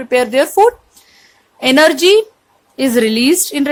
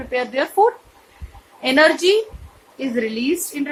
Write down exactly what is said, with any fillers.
prepare their food. Energy is released in